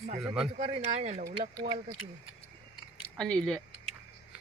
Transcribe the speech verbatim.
Masa ito ka rin ay, nalaula kuwal kasi. Ano ili?